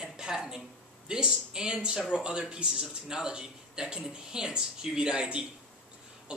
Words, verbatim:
and patenting this and several other pieces of technology that can enhance Q V I D.